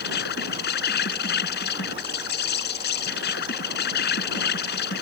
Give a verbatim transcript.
(no speech)